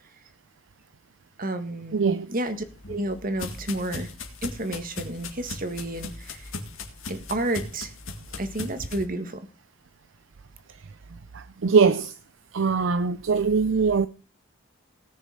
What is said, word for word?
Um, Yes. yeah, just being open up to more information and history and, and art. I think that's really beautiful. Yes. Um, totally